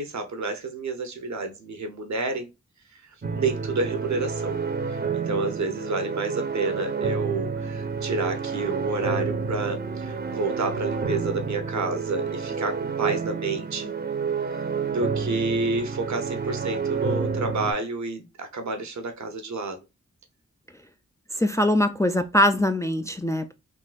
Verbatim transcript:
pensar, por mais que as minhas atividades me remunerem, nem tudo é remuneração. Então, às vezes, vale mais a pena eu tirar aqui o horário pra voltar pra limpeza da minha casa e ficar com paz na mente, do que focar cem por cento no trabalho e acabar deixando a casa de lado. Você falou uma coisa, paz na mente, né?